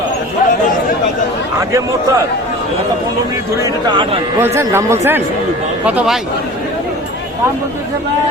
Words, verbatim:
আগে মোটা পনেরো মিনিট ধরে এটা আট বলছেন, দাম বলছেন কত ভাই? দাম বলতেছে